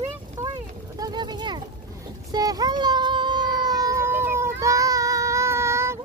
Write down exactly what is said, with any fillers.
Don't over here. Say hello.